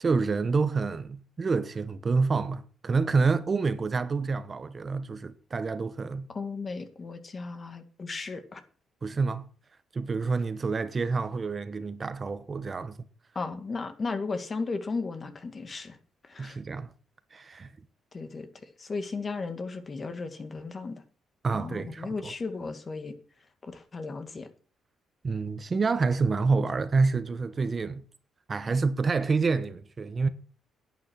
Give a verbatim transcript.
就人都很热情、很奔放吧。可能可能欧美国家都这样吧，我觉得就是大家都很，欧美国家不是。不是吗？就比如说你走在街上，会有人跟你打招呼这样子，哦，那那如果相对中国，那肯定是。是这样。对对对，所以新疆人都是比较热情奔放的。啊，啊，对，我没有差不多。去过，所以不太了解。嗯，新疆还是蛮好玩儿的，但是就是最近，哎，还是不太推荐你们去，因为